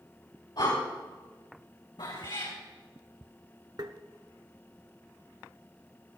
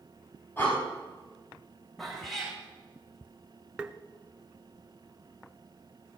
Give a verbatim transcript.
(no speech)